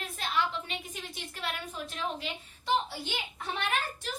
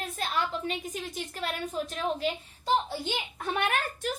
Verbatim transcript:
जैसे आप अपने किसी भी चीज के बारे में सोच रहे होगे तो ये हमारा जो